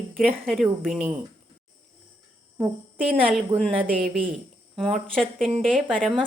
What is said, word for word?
വിഗ്രഹരൂപിണി. മുക്തി നൽകുന്ന ദേവി, മോക്ഷത്തിൻ്റെ പരമ